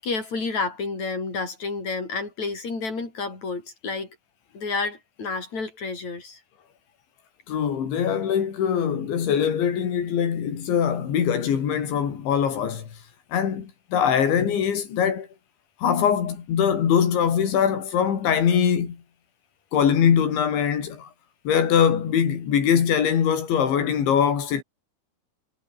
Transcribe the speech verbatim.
carefully wrapping them, dusting them, and placing them in cupboards like they are national treasures. True, they are like uh, they're celebrating it like it's a big achievement from all of us. And the irony is that half of the those trophies are from tiny colony tournaments where the big biggest challenge was to avoiding dogs,